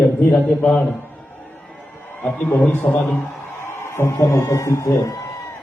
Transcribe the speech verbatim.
અડધી રાતે પણ આટલી બહોળી સભાની સંખ્યામાં ઉપસ્થિત છે